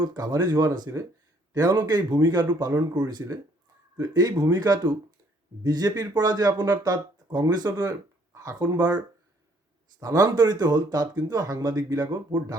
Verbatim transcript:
coverage হোৱা নাছিলে তেওঁলোকে এই ভূমিকাটো পালন কৰিছিলে তো এই ভূমিকাটো বিজেপিৰ পৰা যে আপোনাৰ তাত কংগ্ৰেছৰ শাসনভাৰ স্থানান্তৰিত হ'ল তাত কিন্তু সাংবাদিকবিলাকৰ বহুত